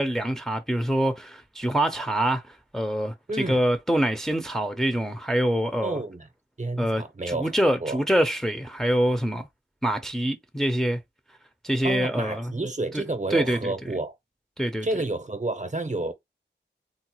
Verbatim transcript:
凉茶，比如说菊花茶，呃，这嗯，个豆奶仙草这种，还有呃豆奶仙呃草没有喝竹蔗竹过。蔗水，还有什么马蹄这些这些哦，马呃，蹄水这对个我有对对对对喝过，这个对对对。有喝过，好像有